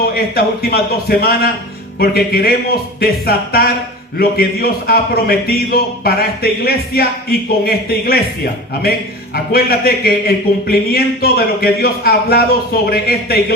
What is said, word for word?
estas últimas dos semanas porque queremos desatar lo que Dios ha prometido para esta iglesia y con esta iglesia. Amén. Acuérdate que el cumplimiento de lo que Dios ha hablado sobre esta iglesia